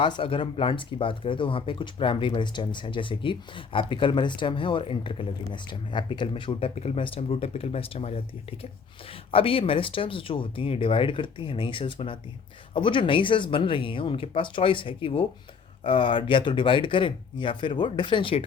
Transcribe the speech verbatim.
खास अगर हम प्लांट्स की बात करें तो वहाँ पे कुछ प्राइमरी मेरिस्टेम्स हैं, जैसे कि एपिकल मेरिस्टेम है और इंटरकैलरी मेरिस्टेम है। एपिकल में shoot apical meristem, root apical meristem आ जाती है, ठीक है। अब ये मेरिस्टेम्स जो होती हैं डिवाइड करती हैं, नई सेल्स बनाती हैं। अब वो जो नई सेल्स बन रही हैं उनके पास चॉइस है कि वो आ, या तो डिवाइड करें या फिर वो डिफ्रेंशिएट